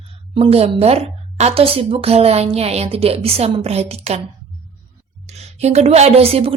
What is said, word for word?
menggambar, atau sibuk hal lainnya yang tidak bisa memperhatikan. Yang kedua ada sibuk